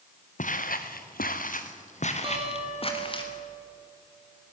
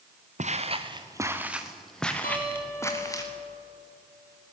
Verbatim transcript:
(no speech)